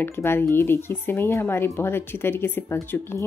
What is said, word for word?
Minute के बाद ये देखिए सेवइयाँ हमारी बहुत अच्छी तरीके से पक चुकी हैं।